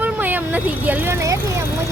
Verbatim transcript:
એમ નથી ગયા લ્યો ને એટલી એમ મજા